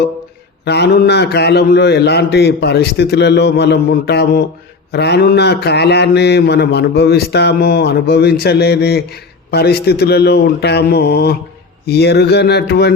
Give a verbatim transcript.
రానున్న కాలంలో ఎలాంటి పరిస్థితులలో మనం ఉంటామో, రానున్న కాలాన్ని మనం అనుభవిస్తామో అనుభవించలేని పరిస్థితులలో ఉంటామో ఎరుగనటువంటి